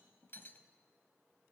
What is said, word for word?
(no speech)